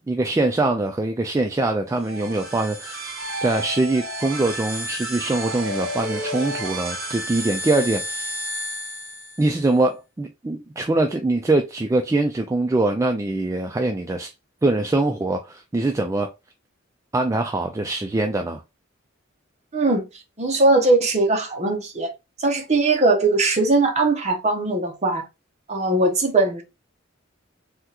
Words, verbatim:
一个线上的和一个线下的，他们有没有发生在实际工作中、实际生活中有没有发生冲突了？这第一点。第二点，你是怎么？除了这你这几个兼职工作，那你还有你的个人生活，你是怎么安排好这时间的呢？嗯，您说的这是一个好问题。像是第一个这个时间的安排方面的话，呃，我基本